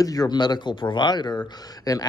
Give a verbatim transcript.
your medical provider and